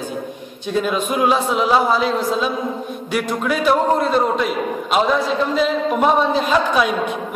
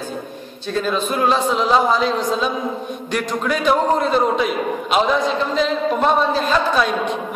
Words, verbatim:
چې ګنې رسول الله صلی الله علیه وسلم دې ټوکړې ته وګوري د روټۍ او دا چې کوم دی په ما باندې حد قائم کړي